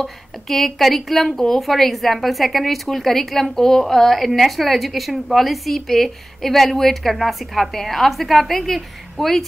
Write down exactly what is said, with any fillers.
के करिकुलम को, for example secondary school curriculum को नेशनल एजुकेशन पॉलिसी पे इवेलुएट करना सिखाते हैं। आप सिखाते हैं कि कोई